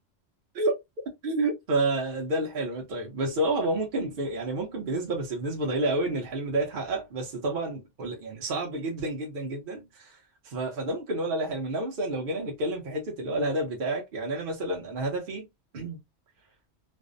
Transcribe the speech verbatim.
فده الحلم. طيب بس هو هو ممكن في يعني ممكن بنسبه، بس بنسبه ضئيله قوي ان الحلم ده يتحقق، بس طبعا يعني صعب جدا جدا جدا. ف- فده ممكن نقول عليه حلم. انما مثلا لو جينا نتكلم في حته اللي هو الهدف بتاعك، يعني انا مثلا انا هدفي